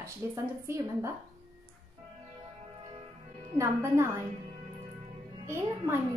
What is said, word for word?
Actually, it's under the sea, remember? Number nine. In my